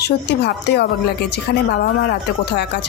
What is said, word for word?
সত্যি ভাবতেই অবাক লাগে, যেখানে বাবা মা রাতে কোথাও একা